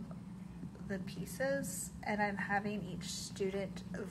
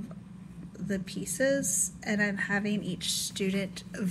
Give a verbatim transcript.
the pieces, and I'm having each student